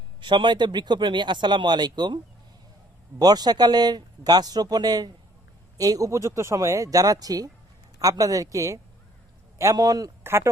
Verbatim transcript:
সম্মানিত বৃক্ষপ্রেমী, আসসালামু আলাইকুম। বর্ষাকালের গাছ রোপণের এই উপযুক্ত সময়ে জানাচ্ছি আপনাদেরকে এমন খাটো